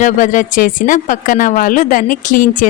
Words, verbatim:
వీరభద్ర చేసిన పక్కన వాళ్ళు దాన్ని క్లీన్ చేస్తారు.